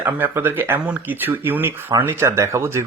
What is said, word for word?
আমি আপনাদেরকে এমন কিছু ইউনিক ফার্নিচার দেখাবো যে